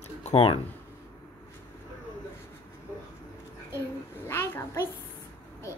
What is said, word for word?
Corn. Like a base.